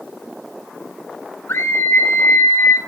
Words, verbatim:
(no speech)